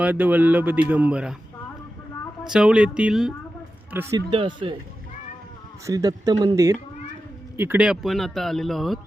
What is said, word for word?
वल्लभ दिगंबरा चौल येथील प्रसिद्ध असे श्री दत्त मंदिर इकडे आपण आता आलेलो आहोत।